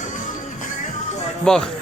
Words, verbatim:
Bak